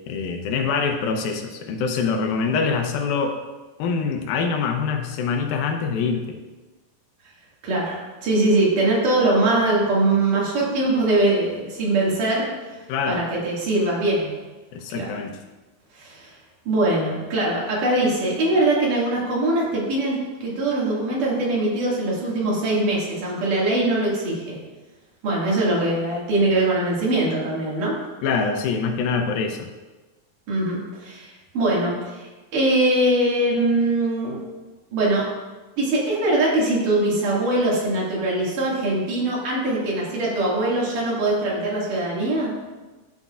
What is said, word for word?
eh, tenés varios procesos. Entonces lo recomendable es hacerlo un, ahí nomás, unas semanitas antes de irte. Claro, sí, sí, sí, tener todo lo más, con mayor tiempo de, sin vencer, claro, para que te sirva bien. Exactamente. Claro. Bueno, claro, acá dice, es verdad que en algunas comunas te piden que todos los documentos estén emitidos en los últimos seis meses, aunque la ley no lo exige. Bueno, eso es lo que tiene que ver con el vencimiento también, ¿no? Claro, sí, más que nada por eso. Uh-huh. Bueno, eh, bueno, dice, ¿es verdad que si tu bisabuelo se naturalizó argentino antes de que naciera tu abuelo, ya no podés tramitar la ciudadanía?